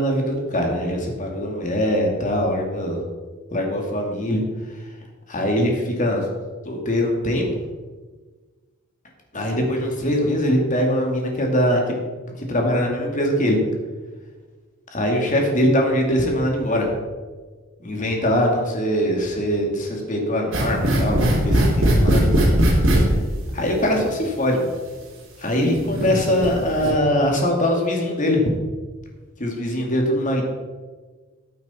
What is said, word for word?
na vida do cara, né? Já separou da mulher e tal, largou, largou a família. Aí ele fica solteiro um tempo. Aí depois de uns três meses ele pega uma mina que é da. que, que trabalha na mesma empresa que ele. Aí o chefe dele dá um jeito dele ser mandado embora. Inventa lá, não, você, você desrespeitou a norma e tal, fez o que. Aí o cara só se fode. Aí ele começa a assaltar os vizinhos dele. Que os vizinhos dele tudo mal,